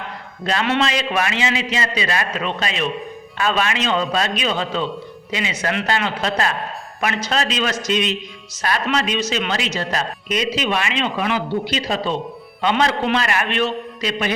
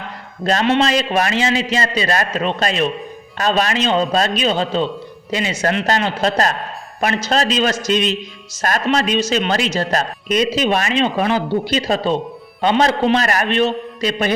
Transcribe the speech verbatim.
ગામમાં એક વાણિયાને ત્યાં તે રાત રોકાયો. આ વાણિયો અભાગ્યો હતો. તેને સંતાનો થતા પણ છ દિવસ જીવી સાતમા દિવસે મરી જતા. એથી વાણિયો ઘણો દુઃખી થતો. અમરકુમાર આવ્યો તે પહેલા